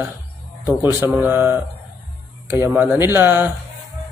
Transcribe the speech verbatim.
tungkol sa mga kayamanan nila,